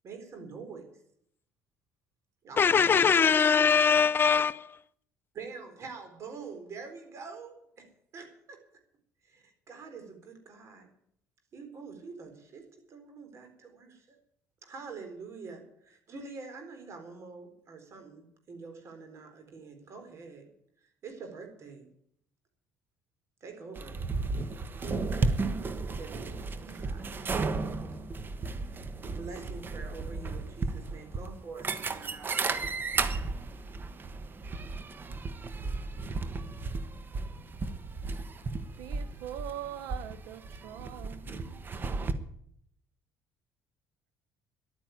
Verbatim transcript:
Make some noise. Bam, pow, boom. There we go. God is a good God. He, oh, she done shifted the room back to worship. Hallelujah. Juliet, I know you got one more or something in your Shana now again. Go ahead. It's your birthday. Take over. Blessing prayer over you in Jesus' name. Go for it. Before the throne.